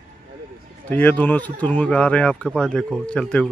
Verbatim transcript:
तो ये दोनों शुतुरमुर्ग आ रहे हैं आपके पास, देखो चलते हुए।